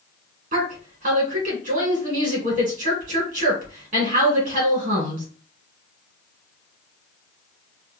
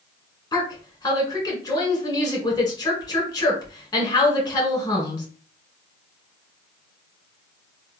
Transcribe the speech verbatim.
Hark! how the cricket joins the music with its chirp, chirp, chirp, and how the kettle hums.